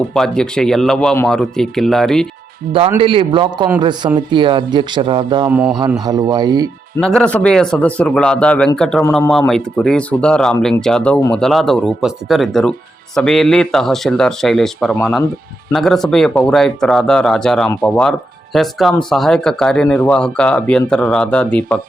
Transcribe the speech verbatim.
ಉಪಾಧ್ಯಕ್ಷ ಯಲ್ಲವ್ವ ಮಾರುತಿ ಕಿಲ್ಲಾರಿ, ದಾಂಡೇಲಿ ಬ್ಲಾಕ್ ಕಾಂಗ್ರೆಸ್ ಸಮಿತಿಯ ಅಧ್ಯಕ್ಷರಾದ ಮೋಹನ್ ಹಲವಾಯಿ, ನಗರಸಭೆಯ ಸದಸ್ಯರುಗಳಾದ ವೆಂಕಟರಮಣಮ್ಮ ಮೈತುಕುರಿ, ಸುಧಾ ರಾಮ್ಲಿಂಗ್ ಜಾಧವ್ ಮೊದಲಾದವರು ಉಪಸ್ಥಿತರಿದ್ದರು. ಸಭೆಯಲ್ಲಿ ತಹಶೀಲ್ದಾರ್ ಶೈಲೇಶ್ ಪರಮಾನಂದ್, ನಗರಸಭೆಯ ಪೌರಾಯುಕ್ತರಾದ ರಾಜಾರಾಮ್ ಪವಾರ್, ಹೆಸ್ಕಾಂ ಸಹಾಯಕ ಕಾರ್ಯನಿರ್ವಾಹಕ ಅಭಿಯಂತರರಾದ ದೀಪಕ್